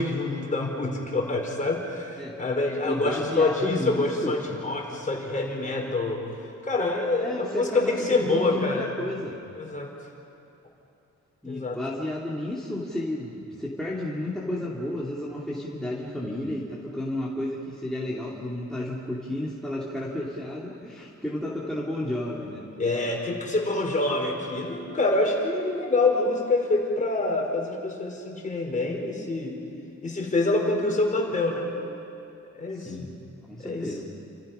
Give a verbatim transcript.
dá muito que eu acho, sabe? É. Ela gosta só disso, eu gosto só de rock, só de heavy metal. Cara, é, a música tem que ser boa, cara. Coisa. Exato. Exato. Baseado nisso, você, você perde muita coisa boa. Às vezes é uma festividade de família e tá tocando uma coisa que seria legal, todo mundo tá junto curtindo, você tá lá de cara fechada, porque não tá tocando Bon Jovi, né? É, tem que ser Bon Jovi aqui. Cara, eu acho que legal, a música é feita pra fazer as pessoas se sentirem bem e se, e se fez, ela cumpriu o seu papel, né? É isso. Sim, com certeza. É isso.